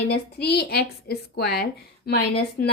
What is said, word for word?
minus three x square minus